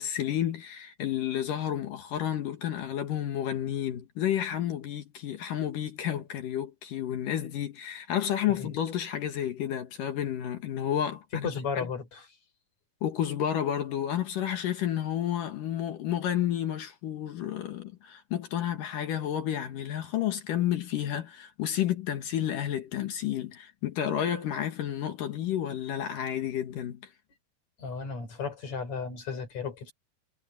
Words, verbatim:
الممثلين اللي ظهروا مؤخرا دول كان أغلبهم مغنيين زي حمو بيكي حمو بيكا وكاريوكي والناس دي. أنا بصراحة ما مم. فضلتش حاجة زي كده بسبب إن إن هو في أنا كزبرة شايف. برضه. وكزبرة برضو أنا بصراحة شايف إن هو م- مغني مشهور، آه، مقتنع بحاجة هو بيعملها، خلاص كمل فيها وسيب التمثيل لأهل التمثيل. أنت رأيك معايا في النقطة دي ولا لأ عادي جدا؟ أو أنا ما اتفرجتش على مسلسل كايروكي